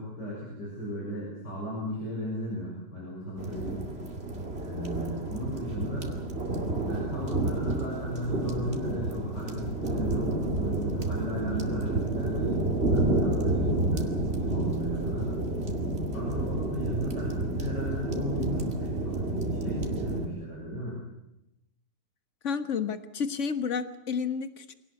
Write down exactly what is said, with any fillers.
Çok da açıkçası böyle sağlam bir şeye benzemiyor. Ben onu sana söyleyeyim. Ee, onun dışında yani tablonları da zaten böyle çok hareketli, çok hayli ayarlı hareketler değil. Kanka bak çiçeği bırak elinde küçük